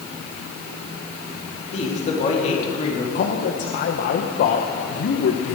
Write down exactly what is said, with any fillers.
Is the boy eight? Kommt er zweimal, war you would be